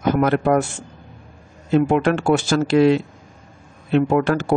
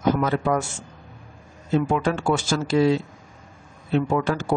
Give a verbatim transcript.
हमारे पास important question के important